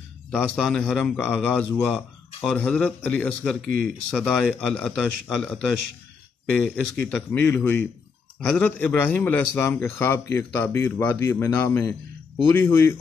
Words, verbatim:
दास्तान हरम का आगाज़ हुआ और हज़रत अली असगर की सदाए अल अतश अल अतश पे इसकी तकमील हुई। हज़रत इब्राहीम अलैहिस्सलाम के ख्वाब की एक ताबीर वादी मिना में पूरी हुई